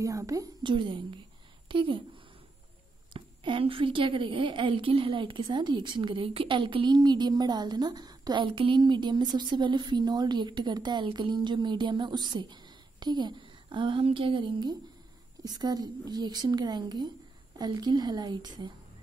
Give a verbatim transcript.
यहाँ पे जुड़ जाएंगे, ठीक है। एंड फिर क्या करेगा, एल्किल हैलाइड के साथ रिएक्शन करेगा, क्योंकि एल्कलीन मीडियम में डाल देना, तो एल्कलीन मीडियम में सबसे पहले फिनॉल रिएक्ट करता है एल्कलीन जो मीडियम है उससे, ठीक है। अब हम क्या करेंगे, इसका रिएक्शन कराएंगे एल्किल हैलाइड से।